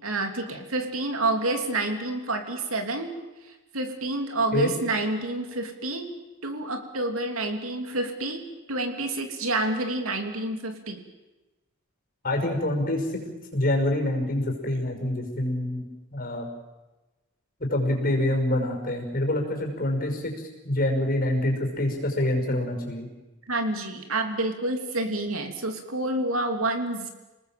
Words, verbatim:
ठीक है, fifteen August nineteen forty seven, fifteen August nineteen fifty, to October nineteen fifty, twenty six January nineteen fifty. I think twenty-sixth January nineteen fifteen, I think जिस दिन Republic day भी हम बनाते हैं, मेरे को लगता है सिर्फ twenty-sixth January nineteen fifty इसका सही आंसर होना चाहिए। हाँ जी, आप बिल्कुल सही हैं। सो स्कोर हुआ वन